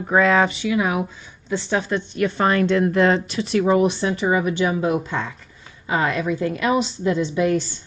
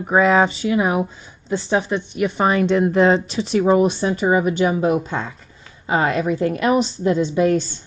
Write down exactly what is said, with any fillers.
graphs, you know, the stuff that you find in the Tootsie Roll center of a jumbo pack. Uh, everything else that is base